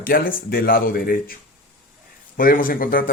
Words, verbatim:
del lado derecho. Podemos encontrar